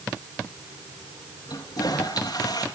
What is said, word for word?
(no speech)